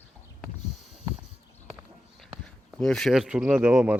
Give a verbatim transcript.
Nevşehir turuna devam artık.